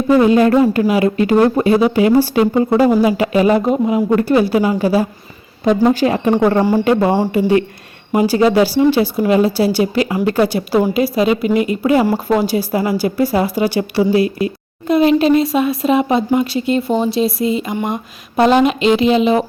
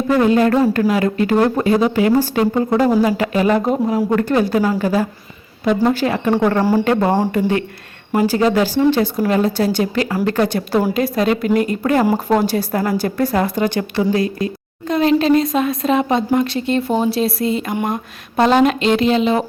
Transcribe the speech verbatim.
వెళ్ళాడు అంటున్నారు. ఇటువైపు ఏదో ఫేమస్ టెంపుల్ కూడా ఉందంట. ఎలాగో మనం గుడికి వెళ్తున్నాం కదా, పద్మాక్షి అక్కను కూడా రమ్మంటే బాగుంటుంది, మంచిగా దర్శనం చేసుకుని వెళ్ళొచ్చు అని చెప్పి అంబిక చెప్తూ ఉంటే, సరే పిన్ని ఇప్పుడే అమ్మకు ఫోన్ చేస్తానని చెప్పి సహస్ర చెప్తుంది. ఇంకా వెంటనే సహస్ర పద్మాక్షికి ఫోన్ చేసి, అమ్మ పలానా ఏరియాలో